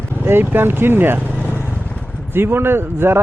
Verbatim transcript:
এই প্যান্ট কিনে জীবনে যারা